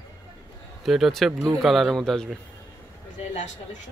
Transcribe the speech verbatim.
তো এটা হচ্ছে ব্লু কালারের মধ্যে আসবে।